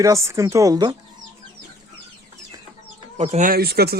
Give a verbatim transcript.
Biraz sıkıntı oldu. Bakın ha, üst katı